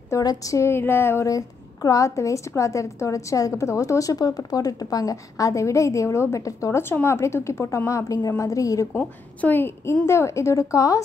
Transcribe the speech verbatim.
தொடச்சி இல்லை ஒரு கிளாத் வேஸ்ட் கிளாத் எடுத்து தொடச்சி அதுக்கப்புறம் தோசை போட்டு போட்டுட்டு இருப்பாங்க. அதை விட இது எவ்வளோ பெட்டர். தொடச்சோமா அப்படியே தூக்கி போட்டோமா அப்படிங்கிற மாதிரி இருக்கும். ஸோ இந்த இதோட காஸ்ட்